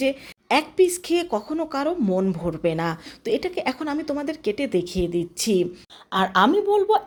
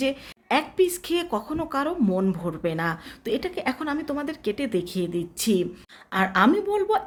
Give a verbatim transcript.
যে এক পিস খেয়ে কখনো কারো মন ভরবে না। তো এটাকে এখন আমি তোমাদের কেটে দেখিয়ে দিচ্ছি, আর আমি বলবো